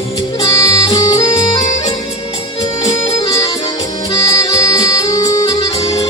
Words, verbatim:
(no speech)